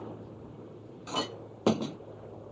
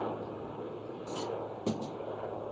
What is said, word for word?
(no speech)